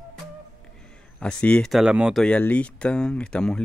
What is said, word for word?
Así está la moto ya lista, estamos